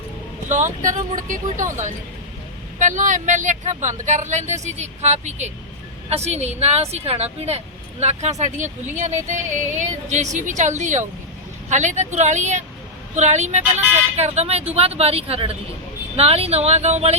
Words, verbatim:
Long term ਮੁੜ ਕੇ ਕੋਈ ਢਾਉਂਦਾ ਨਹੀਂ। ਪਹਿਲਾਂ ਐਮ ਐਲ ਏ ਅੱਖਾਂ ਬੰਦ ਕਰ ਲੈਂਦੇ ਸੀ ਜੀ ਖਾ ਪੀ ਕੇ, ਅਸੀਂ ਨਹੀਂ, ਨਾ ਅਸੀਂ ਖਾਣਾ ਪੀਣਾ, ਨਾ ਅੱਖਾਂ ਸਾਡੀਆਂ ਖੁੱਲੀਆਂ ਨੇ ਤੇ ਇਹ ਜੇ ਸੀ ਬੀ ਚੱਲਦੀ ਜਾਊਗੀ। ਹਾਲੇ ਤਾਂ ਕੁਰਾਲੀ ਹੈ, ਕੁਰਾਲੀ ਮੈਂ ਪਹਿਲਾਂ ਸੈੱਟ ਕਰ ਦਵਾਂ, ਇਹ ਤੋਂ ਬਾਅਦ ਬਾਰੀ ਖਰੜ ਦੀ ਹੈ। ਨਾਲ ਹੀ ਨਵਾਂ ਗਾਉਂ ਵਾਲੇ